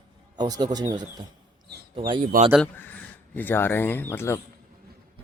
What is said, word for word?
अब उसका कुछ नहीं हो सकता। तो भाई ये बादल ये जा रहे हैं, मतलब